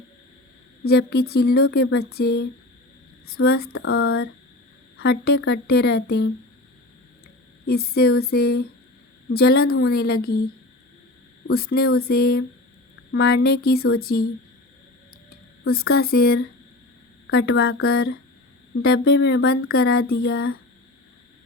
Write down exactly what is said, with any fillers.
जबकि चिल्लों के बच्चे स्वस्थ और हट्टे कट्टे रहते। इससे उसे जलन होने लगी। उसने उसे मारने की सोची। उसका सिर कटवाकर डब्बे में बंद करा दिया